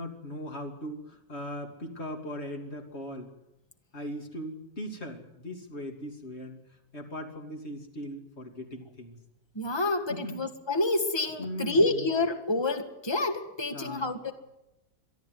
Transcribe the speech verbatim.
not know how to uh, pick up or end the call, I used to teach her this way, this way, and apart from this, he's still forgetting things. Yeah, but it was funny seeing three-year-old kid teaching how to